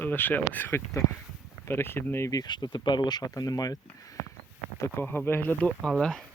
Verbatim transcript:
лишилось, хоч то перехідний вік, що тепер лошата не мають такого вигляду, але